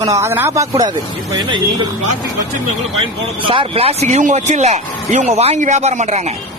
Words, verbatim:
அதை நான் பார்க்க கூடாது சார். பிளாஸ்டிக் இவங்க வச்சு இல்ல, இவங்க வாங்கி வியாபாரம் பண்றாங்க.